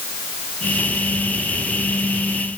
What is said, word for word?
(no speech)